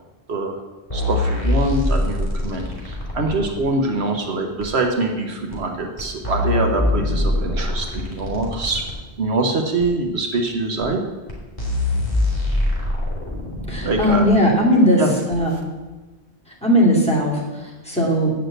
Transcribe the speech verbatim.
the stuff you want and you recommend. I'm just wondering also, like, besides maybe food markets, are there other places of interest in your, in your city, the space you reside? Like, um, uh, yeah, I'm in this. Yeah. Uh, I'm in the South, so